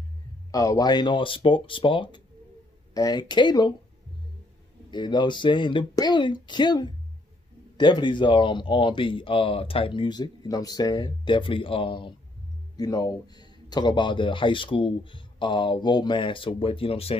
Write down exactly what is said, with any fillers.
uh, Y N R Spark, and Kalo. You know what I'm saying? The building, killing. Definitely is um R and B uh type music. You know what I'm saying? Definitely um, you know, talk about the high school uh romance or what, you know what I'm saying?